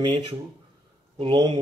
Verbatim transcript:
o lombo